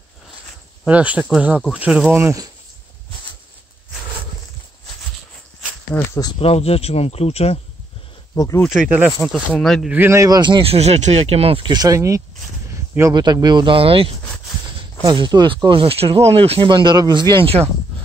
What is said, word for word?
resztę kozaków czerwonych. Teraz to sprawdzę, czy mam klucze, bo klucze i telefon to są naj, dwie najważniejsze rzeczy, jakie mam w kieszeni i oby tak było dalej. Także tu jest kozak czerwony, już nie będę robił zdjęcia,